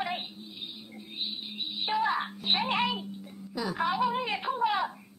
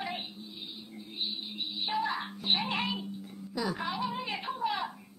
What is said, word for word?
对，神明，嗯，好不容易通过